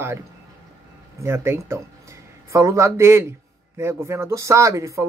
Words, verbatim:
né, até então. Falou do lado dele, né, o governador sabe, ele falou